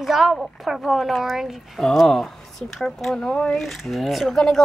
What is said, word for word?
It's all purple and orange. Oh. See purple and orange. Yeah. So we're gonna go